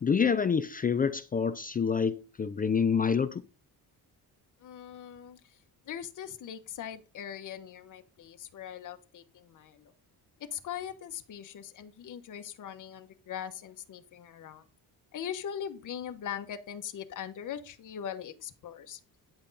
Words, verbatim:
Do you have any favorite spots you like uh, bringing Milo to? Mm, there's this lakeside area near my place where I love taking Milo. It's quiet and spacious, and he enjoys running on the grass and sniffing around. I usually bring a blanket and sit under a tree while he explores.